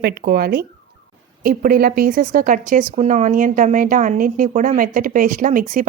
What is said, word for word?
పెట్టుకోవాలి. ఇప్పుడు ఇలా పీసెస్గా కట్ చేసుకున్న ఆనియన్, టమాటా అన్నింటినీ కూడా మెత్తటి పేస్ట్లా మిక్సీ